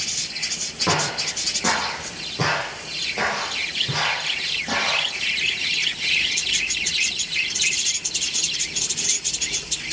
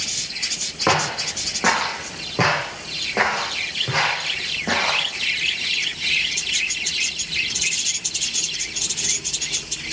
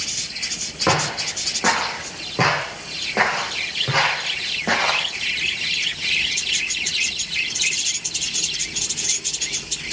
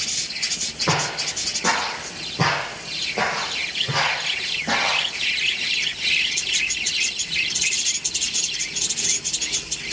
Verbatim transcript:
(no speech)